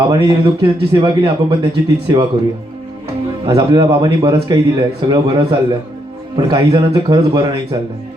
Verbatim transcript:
बाबांनी दीनदुःखींची सेवा केली, आपण पण त्यांची तीच सेवा करूया. आज आपल्याला बाबांनी बरंच काही दिलंय, सगळं बरं चाललंय, पण काही जणांचं खरंच बरं नाही चाललंय.